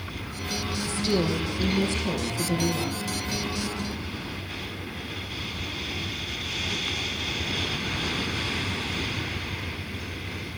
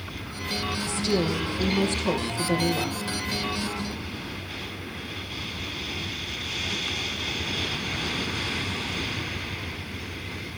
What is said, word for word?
Still, we must hope for better luck.